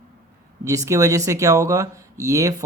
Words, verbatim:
जिसकी वजह से क्या होगा, ये